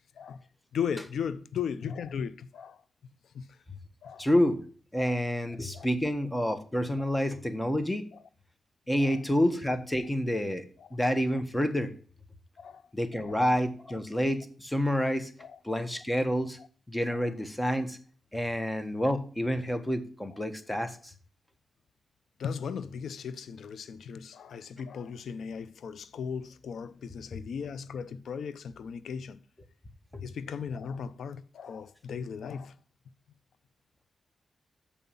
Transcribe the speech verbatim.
Do it. You do it. You can do it. True. And speaking of personalized technology, A I tools have taken the that even further. They can write, translate, summarize, plan schedules, generate designs, and well, even help with complex tasks. That's one of the biggest shifts in the recent years. I see people using A I for school, work, business ideas, creative projects, and communication. It's becoming a normal part of daily life.